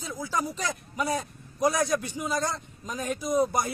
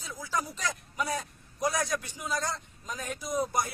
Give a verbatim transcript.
উল্টা মুখে মানে কলে যে বিষ্ণুনগর মানে সেইটো